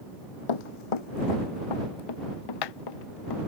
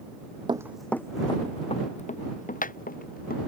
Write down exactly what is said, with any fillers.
(no speech)